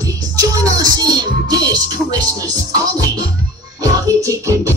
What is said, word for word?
Join us in this Christmas Ollie. Happy chicken.